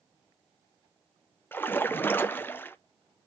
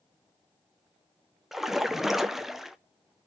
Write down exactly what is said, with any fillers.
(no speech)